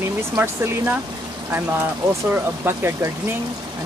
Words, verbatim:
My name is Marcelina. I'm uh, author of Backyard Gardening.